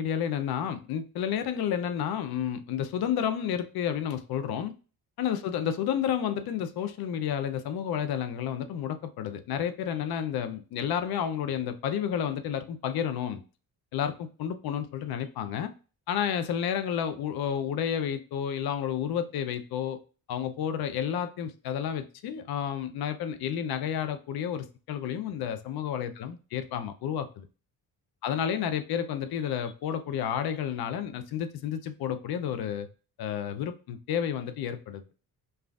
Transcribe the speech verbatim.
மீடியால என்னன்னா, ம் சில நேரங்கள்ல என்னன்னா, ம் இந்த சுதந்திரம் இருக்கு அப்படின்னு நம்ம சொல்றோம். ஆனா, இந்த சுத இந்த சுதந்திரம் வந்துட்டு இந்த சோசியல் மீடியால, இந்த சமூக வலைதளங்கள்ல வந்துட்டு முடக்கப்படுது. நெறைய பேர் என்னன்னா, இந்த எல்லாருமே அவங்களுடைய இந்த பதிவுகள வந்துட்டு எல்லாருக்கும் பகிரணும். எல்லாருக்கும் கொண்டு போணும்னு சொல்லிட்டு நெனைப்பாங்க. ஆனா, சில நேரங்கள்ல உ அ உடைய வைத்தோ, இல்ல அவங்களோட உருவத்தை வைத்தோ, அவங்க போடுற எல்லாத்தையும் அதெல்லாம் வச்சு, ஆ நெறைய பேர் எள்ளி நகையாடக்கூடிய ஒரு சிக்கல்களையும் இந்த சமூக வலைதளம் ஏற்ப ஆமா உருவாக்குது. அதனாலேயே நெறைய பேருக்கு வந்துட்டு இதுல போடக்கூடிய ஆடைகள்னால ந சிந்திச்சு, சிந்திச்சு போடக்கூடிய அந்த ஒரு அ விருப் தேவை வந்துட்டு ஏற்படுது.